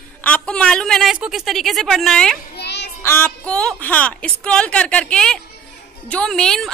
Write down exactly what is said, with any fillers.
आपको मालूम है ना इसको किस तरीके से पढ़ना है? yes. आपको हाँ स्क्रॉल कर करके जो मेन